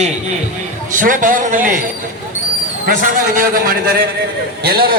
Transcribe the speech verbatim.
ಶಿವಭವನದಲ್ಲಿ ಪ್ರಸಾದ ವಿನಿಯೋಗ ಮಾಡಿದ್ದಾರೆ. ಎಲ್ಲರೂ